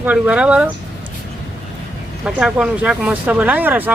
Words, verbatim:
બરાબર બટાકાનું શાક મસ્ત બનાવ્યું રસા